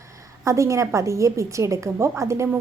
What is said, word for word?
അതിങ്ങനെ പതിയെ പിച്ചെടുക്കുമ്പോൾ അതിൻ്റെ